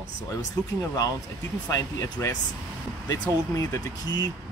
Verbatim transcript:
So I was looking around, I didn't find the address. They told me that the key